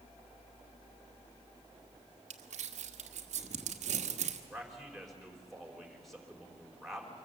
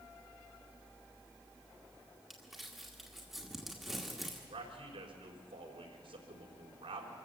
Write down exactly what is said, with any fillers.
Raki does no following except the local rabbi.